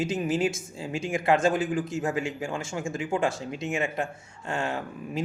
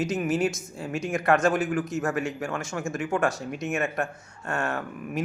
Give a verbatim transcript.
meeting minutes মিটিংয়ের কার্যাবলীগুলো কীভাবে লিখবেন, অনেক সময় কিন্তু রিপোর্ট আসে মিটিংয়ের একটা